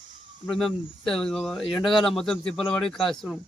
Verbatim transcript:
ఇప్పుడు మేము ఎండాకాలం మొత్తం తిప్పలు పడి కాస్తున్నాం.